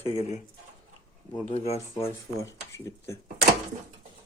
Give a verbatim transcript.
Şey geliyor. Burada gaz fly'sı var Philips'te.